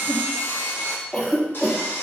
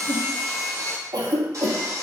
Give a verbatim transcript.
(no speech)